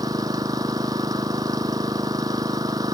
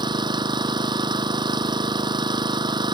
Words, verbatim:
(no speech)